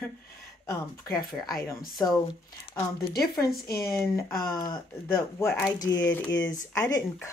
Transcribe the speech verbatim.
um, craft fair items. So um, the difference in uh, the what I did is I didn't